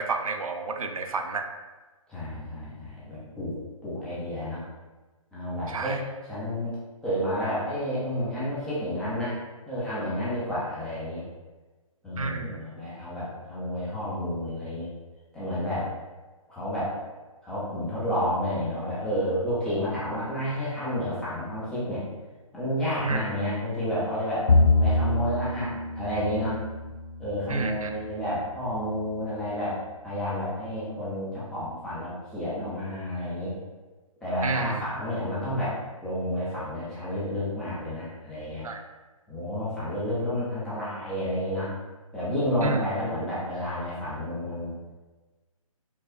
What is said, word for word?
ฝังในหัวของคนอื่นในฝันน่ะใช่ใช่ใช่แบบปลูกปลูกไอเดียเนาะเอาแบบใช่เอ๊ะฉันตื่นมาแล้วเอ๊ะอืมฉันคิดอย่างนั้นนะเออทำอย่างนั้นดีกว่าอะไรอย่างนี้เอออืมแบบเอาแบบเอาลงไปข้อมูลอะไรอย่างนี้แต่เหมือนแบบเขาแบบเขาเหมือนทดลองเลยเนาะแบบเออลูกทีมมาถามว่านายให้ทำเหนือฝั่งความคิดเนี่ยมันยากอืมนะเนี่ยบางทีแบบเขาจะแบบไปขโมยรหัสอะไรอย่างนี้เนาะเออขโมยอืมอืมแบบข้อมูลอะไรแบบพยายามแบบให้คนเจ้าของฝันแบบเขียนออกมาอะไรอย่างนี้แต่แบบถ้าอืมฝันเนี่ยมันต้องแบบลงไปฝันในชั้นลึกๆมากเลยนะอะไรอย่างเงี้ยโอ้ฝันลึกๆแล้วมันอันตรายอะไรอย่างนี้เนาะแบบยิ่งลงไปอืมแล้วเหมือนแบบเวลาในฝันมันมัน